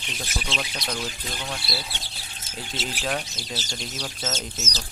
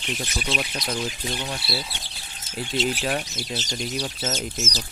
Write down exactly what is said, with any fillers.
সেইটা ছোটো বাচ্চা তার ওয়েট কীরকম আছে। এই যে এইটা এটা একটা রেগি বাচ্চা, এইটাই সব